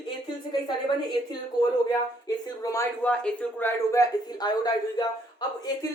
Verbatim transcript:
Ethyl से कई सारे बने, एथिल कोहल हो गया, एथिल ब्रोमाइड हुआ, एथिल क्लोराइड हो गया, एथिल आयोडाइड हो गया। अब एथिल